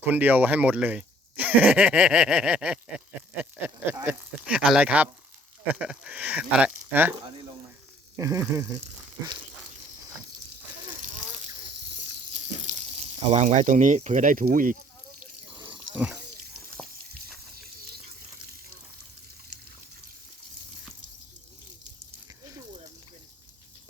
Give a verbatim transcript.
คนเดียวให้หมดเลย อะไรครับ อะไรอะอันนี้ลงนะเอาวางไว้ตรงนี้เผื่อได้ถูอีก